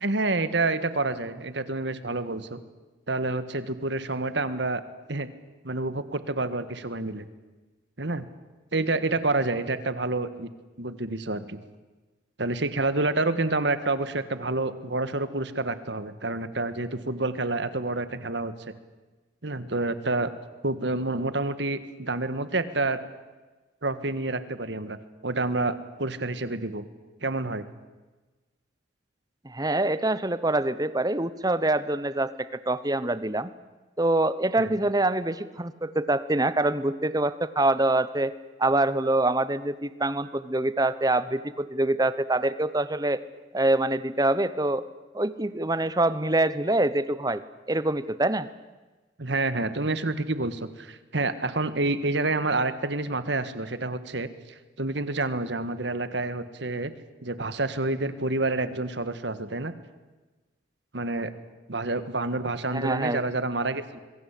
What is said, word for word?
হ্যাঁ, এটা এটা করা যায়, এটা তুমি বেশ ভালো বলছো। তাহলে হচ্ছে দুপুরের সময়টা আমরা মানে উপভোগ করতে পারবো আর কি সবাই মিলে, তাই না? এটা এটা করা যায়, এটা একটা ভালো ই- বুদ্ধি দিছো আর কি। তাহলে সেই খেলাধুলাটারও কিন্তু আমরা একটা অবশ্যই একটা ভালো বড়সড় পুরস্কার রাখতে হবে, কারণ একটা যেহেতু ফুটবল খেলা এত বড় একটা খেলা হচ্ছে, তাই না? তো একটা খুব আহ, মো- মোটামুটি দামের মধ্যে একটা ট্রফি নিয়ে রাখতে পারি আমরা, ওটা আমরা পুরস্কার হিসেবে দিব। কেমন হয়? হ্যাঁ, এটা আসলে করা যেতে পারে, উৎসাহ দেওয়ার জন্য জাস্ট একটা ট্রফি আমরা দিলাম। তো এটার হ্যাঁ, পিছনে আমি বেশি খরচ করতে চাচ্ছি না, কারণ বুঝতেই তো পারছো খাওয়া দাওয়া আছে, আবার হলো আমাদের যে চিত্রাঙ্গন প্রতিযোগিতা আছে, আবৃত্তি প্রতিযোগিতা আছে, তাদেরকেও তো আসলে আহ, মানে দিতে হবে তো। ওই কি মানে সব মিলায় ঝুলে যেটুকু হয় এরকমই তো, তাই না? হ্যাঁ, হ্যাঁ, তুমি আসলে ঠিকই বলছো। হ্যাঁ, এখন এই এই জায়গায় আমার আরেকটা জিনিস মাথায় আসলো, সেটা হচ্ছে তুমি কিন্তু জানো যে আমাদের এলাকায় হচ্ছে যে ভাষা শহীদের পরিবারের একজন সদস্য আছে, তাই না? মানে ভাষা বায়ান্নর ভাষা হ্যাঁ, আন্দোলনে হ্যাঁ, যারা যারা মারা গেছে,